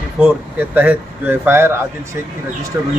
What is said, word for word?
four के तहत जो F I R Adil Sheikh की रजिस्टर हुई